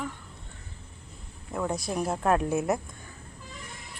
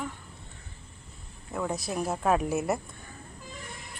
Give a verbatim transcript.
एवढ्या शेंगा काढलेल्या.